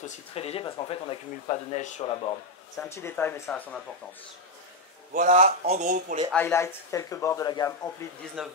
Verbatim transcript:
C'est aussi très léger parce qu'en fait on n'accumule pas de neige sur la board. C'est un petit détail mais ça a son importance. Voilà en gros pour les highlights, quelques boards de la gamme Ampli dix-neuf